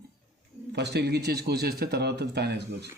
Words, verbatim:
First వెలిగించేసి కోసేస్తే తర్వాత fan వేసుకోవచ్చు.